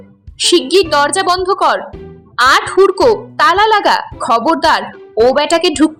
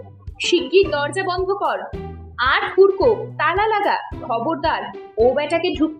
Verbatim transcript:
শিগগির দরজা বন্ধ কর। আট হুড়কো, তালা লাগা, খবরদার ও বেটাকে ঢুকতে